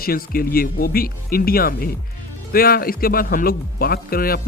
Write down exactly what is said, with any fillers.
के लिए, वो भी इंडिया में। तो यार इसके बाद हम लोग बात कर रहे हैं